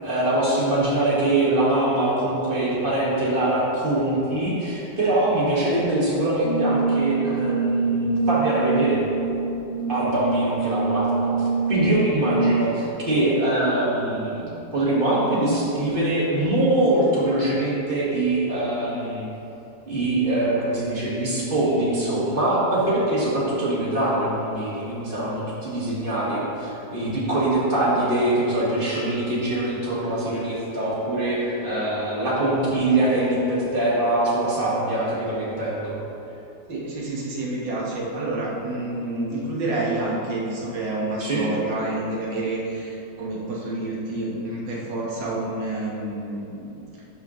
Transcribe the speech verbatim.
Eh, la posso immaginare che la mamma o comunque il parente la racconti, però mi piacerebbe sicuramente anche ehm, fargliela vedere al bambino che l'ha guardato. Quindi io mi immagino che ehm, potremmo anche descrivere molto velocemente i, ehm, i eh, come si dice, gli sfondi, insomma, anche perché soprattutto li vedranno i bambini, quindi saranno tutti disegnati, i piccoli dettagli dei, che so, i pesciolini che girano intorno alla sirenetta, oppure eh, la conchiglia che è lì per terra sulla sabbia, capito che intendo? Sì, sì, sì, sì, sì, mi piace. Allora, mh, includerei anche, visto che è una Sì? storia e non deve avere, come posso dirti, mh, per forza un, ehm,